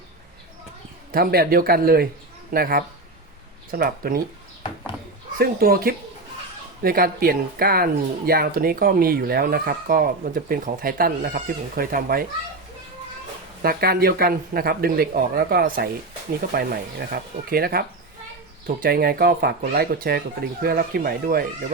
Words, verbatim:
ทำแบบเดียวกันเลยนะครับสำหรับตัวนี้ซึ่งตัวคลิปในการเปลี่ยนก้านยางตัวนี้ก็มีอยู่แล้วนะครับก็มันจะเป็นของไททันนะครับที่ผมเคยทำไว้หลักการเดียวกันนะครับดึงเหล็กออกแล้วก็ใส่นี้เข้าไปใหม่นะครับโอเคนะครับถูกใจไงก็ฝากกดไลค์กดแชร์กดกระดิ่งเพื่อรับคลิปใหม่ด้วย